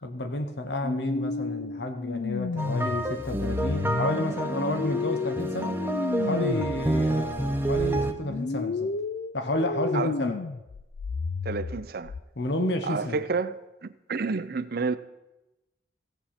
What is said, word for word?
أكبر بنت فرقها بين مثلا الحجم، يعني هي دلوقتي حوالي ستة وتلاتين، حوالي مثلا أنا برضه متجوز تلاتين سنة، حوالي حوالي ستة وتلاتين سنة بالظبط، لا حوالي لا حوالي تلاتين سنة، تلاتين سنة. ومن أمي عشرين على سنة. فكرة من ال...